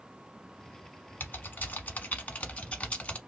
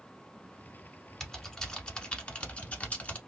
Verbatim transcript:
(no speech)